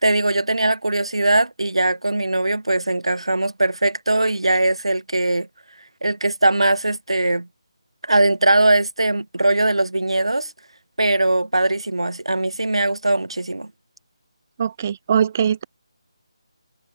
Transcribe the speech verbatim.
Te digo, yo tenía la curiosidad y ya con mi novio, pues, encajamos perfecto y ya es el que el que está más, este, adentrado a este rollo de los viñedos, pero padrísimo, así a mí sí me ha gustado muchísimo. Okey, okey.